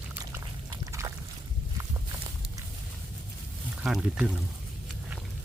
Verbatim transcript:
ข้านขึ้นถึง